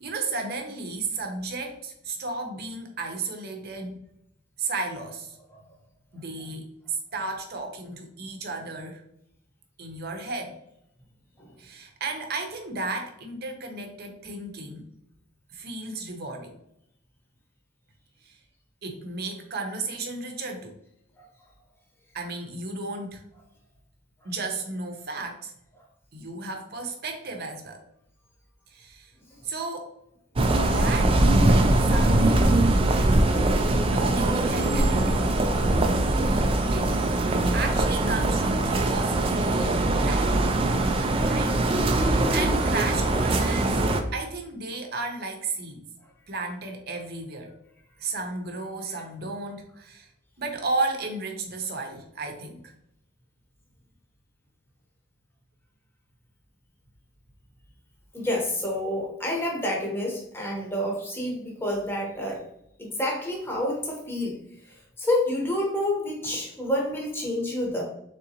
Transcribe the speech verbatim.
You know, suddenly subjects stop being isolated silos. They start talking to each other in your head. And I think that interconnected thinking feels rewarding. It make conversation richer too. I mean, you don't just know facts, you have perspective as well. So that is something actually comes from curiosity and right? And crash courses, I think they are like seeds planted everywhere. Some grow, some don't, but all enrich the soil, I think. Yes, so I love that image and of seed because that uh, exactly how it's a feel. So you don't know which one will change you the